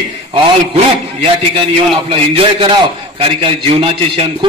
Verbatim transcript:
all group या ठिकाणी येऊन आपला एन्जॉय करावं, कारण का जीवनाचे क्षण खूप